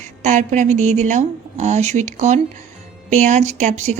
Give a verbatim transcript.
তারপর আমি দিয়ে দিলাম সুইট কর্ন, পেঁয়াজ, ক্যাপসিকাম